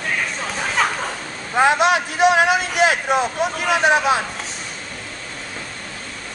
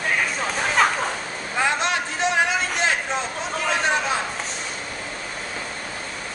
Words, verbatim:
Vai avanti Dona, non indietro, continua ad andare avanti.